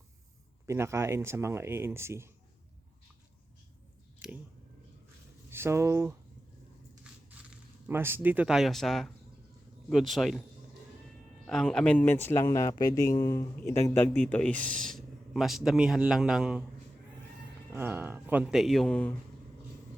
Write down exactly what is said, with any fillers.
pinakain sa mga A N C. Okay. So, mas dito tayo sa good soil. Ang amendments lang na pwedeng idagdag dito is mas damihan lang ng uh, konti yung